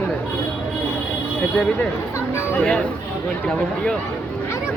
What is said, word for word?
Ito bide. Ayan, gunting video.